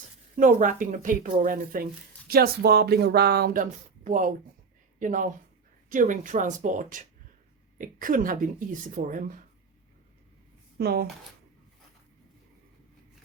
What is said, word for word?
No wrapping the paper or anything. Just wobbling around and, well, you know, during transport. It couldn't have been easy for him. No.